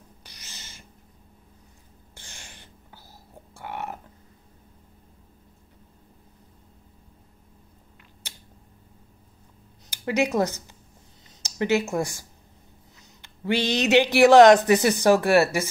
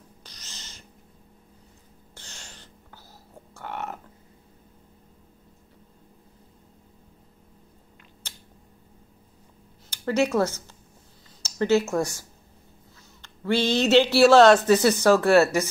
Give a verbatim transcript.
Oh, God. Ridiculous. Ridiculous. Ridiculous. This is so good. This